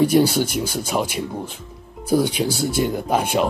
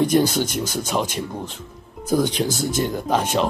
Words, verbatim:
一件事情是超前部署，这是全世界的大笑话。